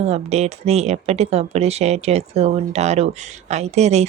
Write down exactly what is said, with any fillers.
అప్డేట్స్ని ఎప్పటికప్పుడు షేర్ చేస్తూ ఉంటారు. అయితే